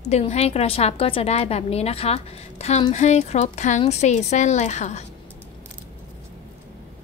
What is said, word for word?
ดึงให้กระชับก็จะได้แบบนี้นะคะทำให้ครบทั้งสี่เส้นเลยค่ะ